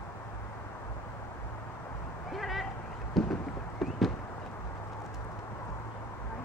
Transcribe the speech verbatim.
Get it!